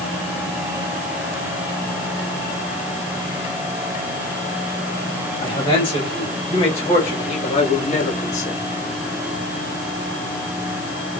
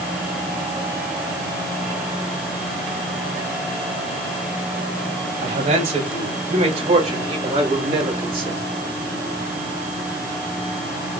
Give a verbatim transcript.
I have answered you. You may torture me, but I will never consent.